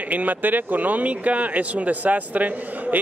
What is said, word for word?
En materia económica es un desastre.